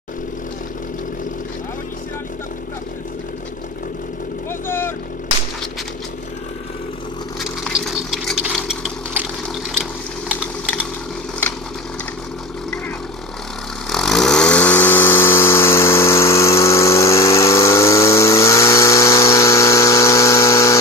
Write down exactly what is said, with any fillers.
Oni się na listach naprawdę. Pozor!